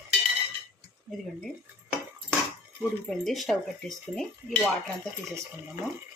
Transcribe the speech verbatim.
ఇదిగోండి ఉడికిపోయింది. స్టవ్ కట్టేసుకుని ఈ వాటర్ అంతా తీసేసుకుందాము.